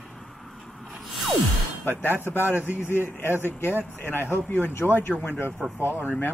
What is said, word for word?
But that's about as easy as it gets, and I hope you enjoyed your window for fall. And remember,